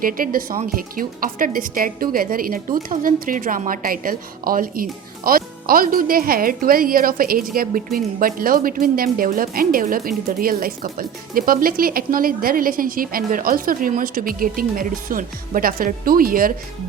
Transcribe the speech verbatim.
Dated the song Hey Q after they stayed together in a two thousand three drama titled All In. All, although they had twelve years of age gap between, but love between them developed and developed into the real life couple. They publicly acknowledged their relationship and were also rumors to be getting married soon. But after two years,